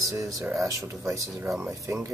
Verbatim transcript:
or astral devices around my finger.